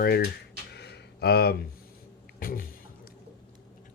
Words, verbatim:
generator. Um,